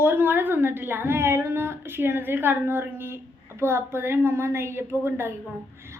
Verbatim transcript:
ചോറും കൂടെ തിന്നിട്ടില്ല. നേരെ ഒന്ന് ക്ഷീണത്തിൽ കടന്നുറങ്ങി. അപ്പോൾ അപ്പോൾ തന്നെ മമ്മ നെയ്യപ്പൊക്കെ ഉണ്ടാക്കിക്കോണം.